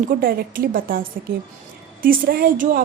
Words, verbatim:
उनको डायरेक्टली बता सके। तीसरा है जो